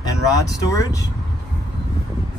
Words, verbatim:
and rod storage.